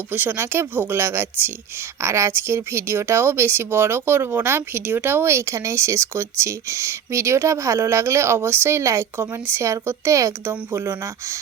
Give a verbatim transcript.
অপুসোনাকে ভোগ লাগাচ্ছি। আর আজকের ভিডিওটাও বেশি বড় করব না, ভিডিওটাও এইখানেই শেষ করছি। ভিডিওটা ভালো লাগলে অবশ্যই লাইক কমেন্ট শেয়ার করতে একদম ভুলো না।